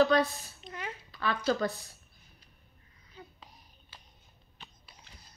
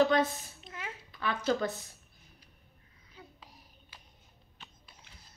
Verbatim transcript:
Octopus. Octopus.